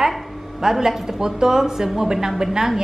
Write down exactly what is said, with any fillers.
Barulah kita potong semua benang-benang